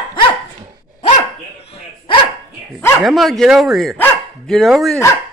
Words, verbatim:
Come on, get over here. Get over here.